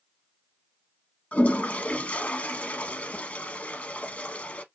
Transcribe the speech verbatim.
(no speech)